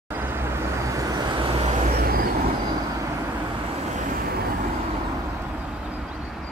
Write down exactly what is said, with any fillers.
(no speech)